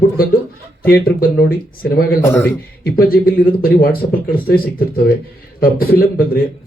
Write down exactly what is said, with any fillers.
ಬಂದು ಥಿಯೇಟರ್ ಬಂದು ನೋಡಿ, ಸಿನಿಮಾಗಳನ್ನ ನೋಡಿ. ಇಪ್ಪತ್ತು ಜಿ ಬಿಲ್ ಇರೋದು ಬರೀ ವಾಟ್ಸಪ್ ಅಲ್ಲಿ ಕಳಿಸ್ತೇವೆ, ಸಿಗ್ತಿರ್ತವೆ. ಫಿಲಮ್ ಬಂದ್ರೆ